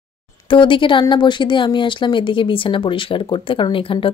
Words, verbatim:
তো ওদিকে রান্না বসিয়ে দিয়ে আমি আসলাম এদিকে বিছানা পরিষ্কার করতে, কারণ এখানটা